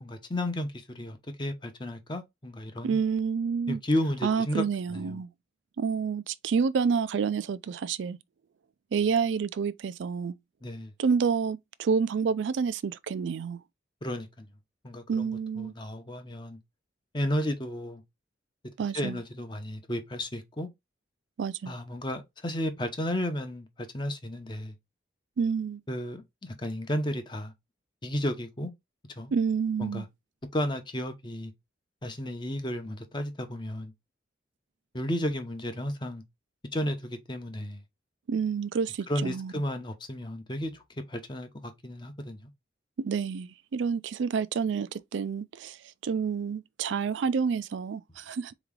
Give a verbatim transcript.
뭔가 '친환경 기술이 어떻게 발전할까?' 뭔가 이런 지금 음. 기후 문제도 아 심각하잖아요. 그러네요. 어 지 기후 변화 관련해서도 사실 에이아이를 도입해서 네. 좀 더 좋은 방법을 찾아냈으면 좋겠네요. 그러니깐요. 뭔가 그런 것도 음. 나오고 하면 에너지도 이제 대체 맞아. 에너지도 많이 도입할 수 있고 맞아요. 아 뭔가 사실 발전하려면 발전할 수 있는데 음. 그 약간 인간들이 다 이기적이고 그쵸? 음. 뭔가 국가나 기업이 자신의 이익을 먼저 따지다 보면 윤리적인 문제를 항상 뒷전에 두기 때문에 음. 그럴 네 수 그런 있죠. 리스크만 없으면 되게 좋게 발전할 것 같기는 하거든요. 네. 이런 기술 발전을 어쨌든 좀 잘 활용해서